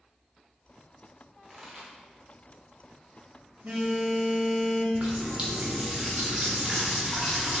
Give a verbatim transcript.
(no speech)